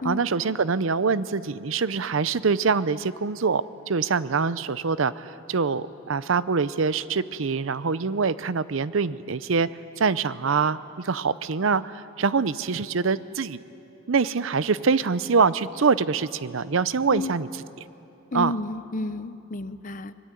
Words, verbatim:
啊，那首先可能你要问自己，你是不是还是对这样的一些工作，就像你刚刚所说的，就啊发布了一些视频，然后因为看到别人对你的一些赞赏啊，一个好评啊，然后你其实觉得自己内心还是非常希望去做这个事情的。你要先问一下你自己，啊。嗯嗯，明白。